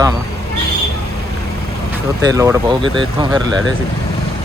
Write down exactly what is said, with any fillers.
ਉੱਥੇ ਲੋੜ ਪਊਗੀ ਤੇ ਇੱਥੋਂ ਫਿਰ ਲੈ ਲਏ ਸੀ।